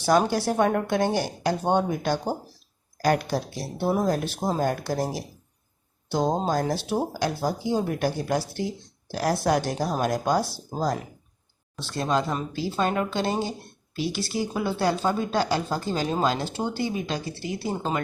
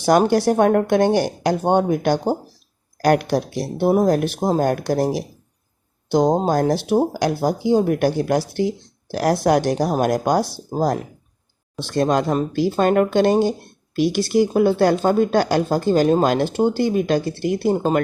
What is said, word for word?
सम कैसे find out करेंगे, alpha और बीटा को ऐड करके, दोनों वैल्यूज़ को हम ऐड करेंगे। तो माइनस टू अल्फ़ा की और बीटा की प्लस थ्री, तो ऐसा आ जाएगा हमारे पास वन। उसके बाद हम पी फाइंड आउट करेंगे। पी किसके इक्वल होता है, अल्फ़ा बीटा। अल्फ़ा की वैल्यू माइनस टू थी, बीटा की थ्री थी, इनको